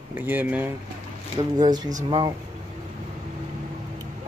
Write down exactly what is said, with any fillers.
But yeah, man. Love you guys. Peace. I'm out.